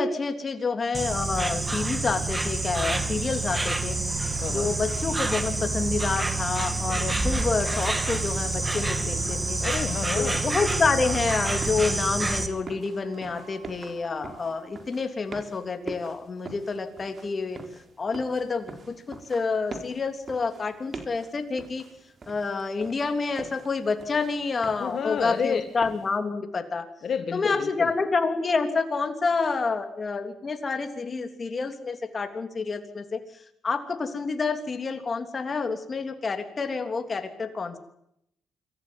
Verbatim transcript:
अच्छे-अच्छे जो है अ, सीरीज़ आते थे, क्या सीरियल्स आते थे, हाँ, जो हाँ। बच्चों को बहुत पसंदीदा था और खूब शौक से जो है बच्चे लोग देखते थे। अरे! हाँ, तो हाँ। बहुत सारे हैं अ, जो नाम हैं जो डीडी वन में आते थे या अ, इतने फ़ेमस हो गए थे औ मुझे तो लगता है कि ऑल ओवर द कुछ-कुछ सीरियल्स तो कार्टून्स तो ऐसे थे कि अ, इंडिया में ऐसा कोई बच्चा नहीं अ, हाँ, हाँ, होगा कि अरे! उसका नाम नहीं पता। अरे! तो मैं बिल्कुल, आपसे बिल्कुल। जानना चाहूँगी ऐसा कौन-सा अ, इतने सारे सीरी सीरियल्स में से कार्टून सीरियल्स में से आपका पसंदीदा सीरियल कौन-सा है और उसमें जो कैरेक्टर है वो कैरेक्टर कौन-सा?